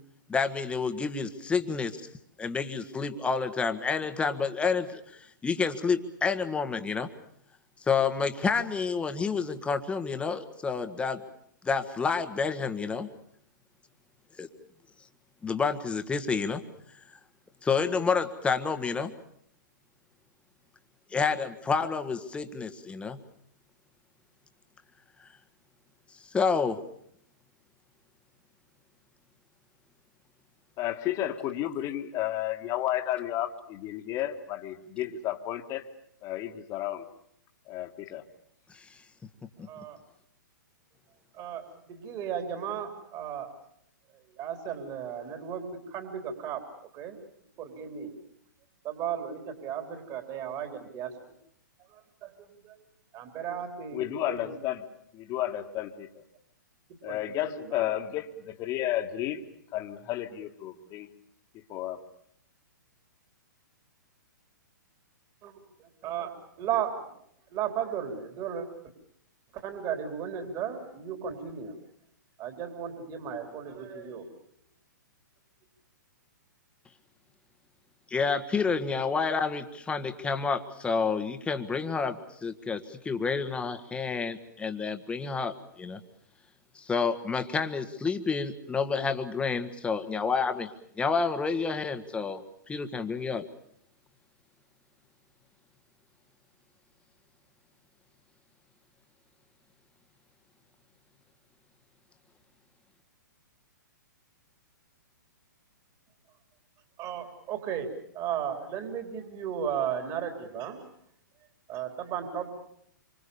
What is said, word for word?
that means it will give you sickness and make you sleep all the time, anytime. But any, you can sleep any moment, you know. So McCanny, when he was in Khartoum, you know, so that that fly bit him, you know. The band is a tissy, you know. So in the Muratanom, you know, he had a problem with sickness, you know. So, uh, Peter, could you bring uh, Nyawa Etami up? He's been here, but he's still disappointed uh, if he's around, uh, Peter. The Giga Jama Asal network can't be a cap, okay? Forgive me. Tabal, Africa, they are yes. I'm very happy. We do understand. We do understand, Peter. Uh, just uh, get the career agreed can help you to bring people up. Uh, la, la, Padol, Kangari, when is that? You continue. I just want to give my apology to you. Yeah, Peter, yeah, why are we trying to come up? So you can bring her up because she can raise her hand and then bring her up, you know. So McCann is sleeping, nobody have a grain. So yeah, why I mean, yeah, why raise your hand so Peter can bring you up. Okay, uh, let me give you a narrative. Huh? Uh, top, top,